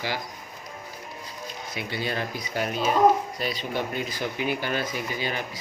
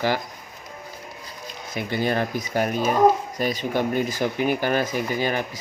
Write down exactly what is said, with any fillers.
Kak, segelnya rapi sekali ya. Saya suka beli di Shopee ini karena segelnya rapi